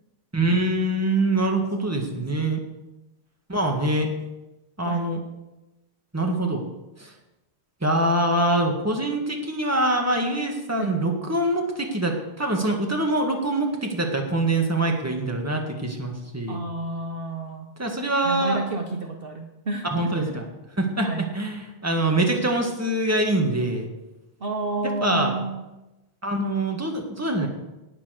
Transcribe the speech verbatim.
うーん、なるほどですね。まあね、あの、なるほど。いやー、個人的には、まあ、ゆえさん、録音目的だ、多分その歌の録音目的だったらコンデンサーマイクがいいんだろうなっていう気がしますし、あただそれー、名前だけはは、聞いたことある。あ、本当ですか。はい。あの、めちゃくちゃ音質がいいんで、あやっぱ、あの、どうだ、どうだろうね。